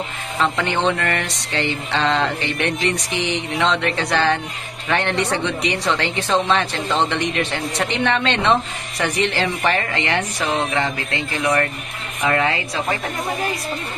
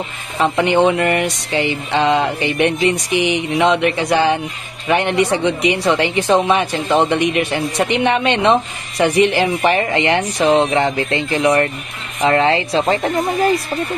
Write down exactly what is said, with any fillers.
company owners, kay uh, kay Ben Glinsky, Ninoder Kazan, Ryan Alisa Goodkin. So thank you so much, and to all the leaders and sa team namin, no, sa Zeal Empire. Ayan, so grabe, thank you Lord. Alright, so pakita naman guys, pakita